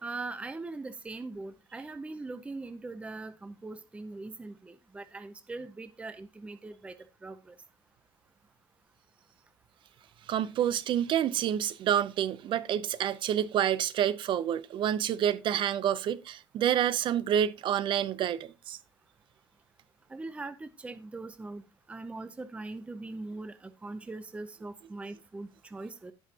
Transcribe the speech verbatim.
Uh, I am in the same boat. I have been looking into the composting recently, but I am still a bit uh, intimidated by the progress. Composting can seem daunting, but it's actually quite straightforward. Once you get the hang of it, there are some great online guidance. I will have to check those out. I'm also trying to be more uh, conscious of my food choices.